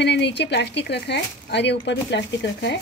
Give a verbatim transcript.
मैंने नीचे प्लास्टिक रखा है और ये ऊपर भी प्लास्टिक रखा है।